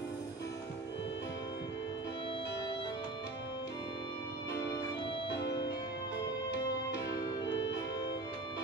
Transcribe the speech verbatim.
(no speech)